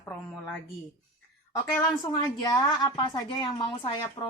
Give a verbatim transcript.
promo lagi. Oke, langsung aja apa saja yang mau saya promo